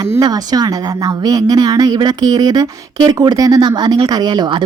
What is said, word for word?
നല്ല വശമാണ്. നവ്യ എങ്ങനെയാണ് ഇവിടെ കയറിയത് കയറി കൂടുതലെന്ന് നിങ്ങൾക്കറിയാലോ. അത്